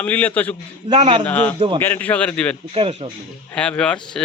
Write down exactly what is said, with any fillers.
আমি নিলে তো গ্যারান্টি সহকারে দিবেন। হ্যাঁ ভিউয়ার্স